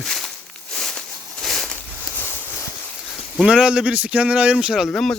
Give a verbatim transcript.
Bunlar herhalde birisi kendine ayırmış herhalde değil mi?